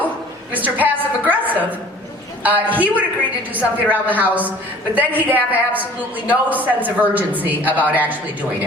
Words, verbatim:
Mister Passive Aggressive, uh, he would agree to do something around the house, but then he'd have absolutely no sense of urgency about actually doing it.